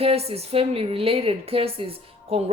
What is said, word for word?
curses, family-related curses,